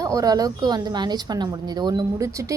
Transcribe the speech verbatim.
ஓரளவுக்கு வந்து மேனேஜ் பண்ண முடிஞ்சுது. ஒன்று முடிச்சுட்டு